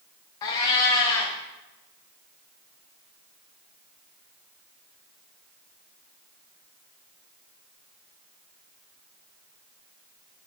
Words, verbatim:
(no speech)